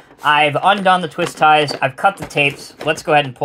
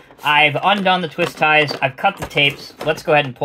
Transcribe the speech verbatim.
I've undone the twist ties. I've cut the tapes. Let's go ahead and pull